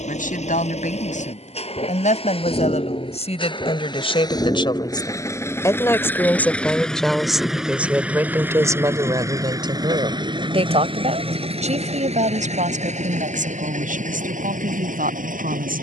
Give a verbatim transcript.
But she had donned her bathing suit and left Mademoiselle alone, seated under the shade of the children's stand. Edna experienced a kind of jealousy because he had written to his mother rather than to her. They talked about? Chiefly about his prospect in Mexico, which Mister Copperfield thought promising.